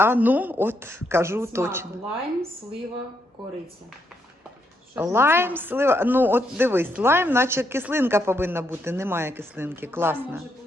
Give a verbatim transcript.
А ну, от, кажу смак точно. Лайм, слива, кориця. Що лайм, слива, ну от дивись, лайм, наче кислинка повинна бути, немає кислинки, класно.